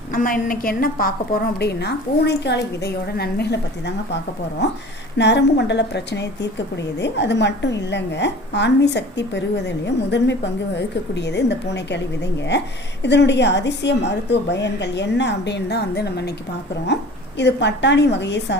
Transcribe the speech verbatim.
நம்ம இன்றைக்கி என்ன பார்க்க போகிறோம் அப்படின்னா பூனைக்காளி விதையோட நன்மைகளை பற்றி தாங்க பார்க்க போகிறோம். நரம்பு மண்டல பிரச்சனையை தீர்க்கக்கூடியது, அது மட்டும் இல்லைங்க, ஆண்மை சக்தி பெறுவதிலையும் முதன்மை பங்கு வகிக்கக்கூடியது இந்த பூனைக்காளி விதைங்க. இதனுடைய அதிசய மருத்துவ பயன்கள் என்ன அப்படின்னு தான் வந்து நம்ம இன்றைக்கி பார்க்குறோம். இது பட்டாணி வகையை சார்ந்த